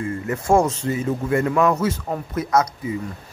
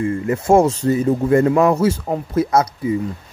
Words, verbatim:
les forces et le gouvernement russe ont pris acte